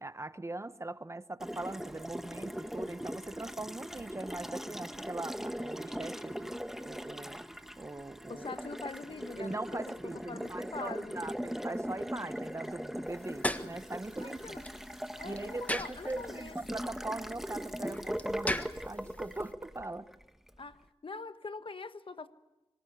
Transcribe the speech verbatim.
a criança, ela começa a estar falando sobre o movimento e tudo, então você transforma muito em a imagem da criança, porque ela o, o, o Thiago não faz o vídeo. Ele não faz o vídeo, ele faz só, ele faz só a imagem, né, do, do bebê, né, sai muito bonitinho. E aí depois você uma plataforma, no meu caso, para eu poder, ah, desculpa, fala. Ah, não, é porque eu não conheço as plataformas.